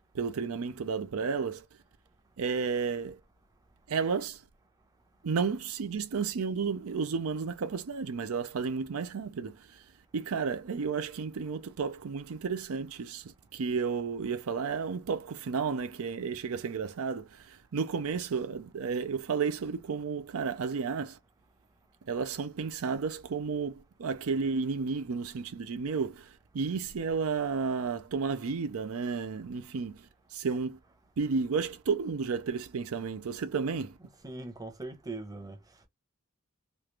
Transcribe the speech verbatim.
pelo treinamento dado para elas, é, elas não se distanciam dos humanos na capacidade, mas elas fazem muito mais rápido. E, cara, aí eu acho que entra em outro tópico muito interessante, que eu ia falar, é um tópico final, né, que é, chega a ser engraçado. No começo, é, eu falei sobre como, cara, as I As, elas são pensadas como aquele inimigo, no sentido de, meu, e se ela tomar vida, né, enfim, ser um perigo. Eu acho que todo mundo já teve esse pensamento, você também? Sim, com certeza, né?